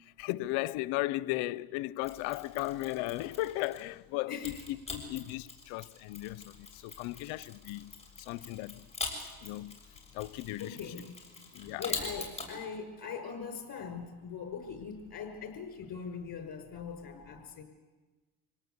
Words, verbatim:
To I say, not really there when it comes to African men, and but it, it, it, it builds trust and the rest of it. So communication should be something that you know that will keep the relationship. Okay. Yeah. Yeah, I I I understand, but okay, you I, I think you don't really understand what I'm asking.